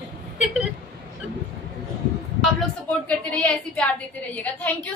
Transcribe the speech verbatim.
आप लोग सपोर्ट करते रहिए, ऐसे प्यार देते रहिएगा। Thank you.